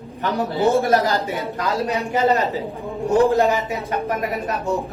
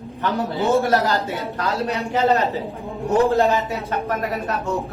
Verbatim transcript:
हम भोग लगाते हैं, थाल में हम क्या लगाते हैं? भोग लगाते हैं, छप्पन रगन का भोग